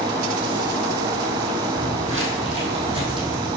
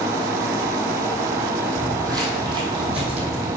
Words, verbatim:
(no speech)